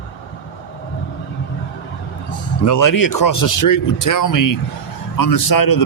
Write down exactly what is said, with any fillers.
The lady across the street would tell me on the side of the